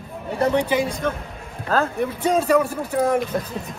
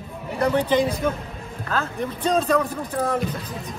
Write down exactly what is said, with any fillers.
Neden bu hikayeyi işgal? Ha? Ya bir çığır çağırsın uçağın.